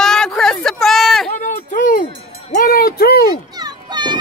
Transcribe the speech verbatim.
Come on, Christopher! one oh two! one oh two!